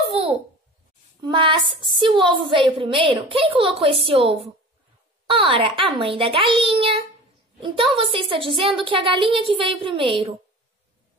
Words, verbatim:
ovo. Mas se o ovo veio primeiro, quem colocou esse ovo? Ora, a mãe da galinha. Então você está dizendo que a galinha que veio primeiro.